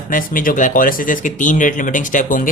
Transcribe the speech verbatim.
इसमें जो ग्लाइकोलाइसिस है इसके तीन रेट लिमिटिंग स्टेप होंगे।